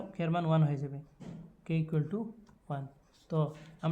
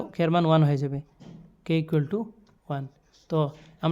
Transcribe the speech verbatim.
কে এর মান ওয়ান হয়ে যাবে, কে ইকুয়াল টু ওয়ান। তো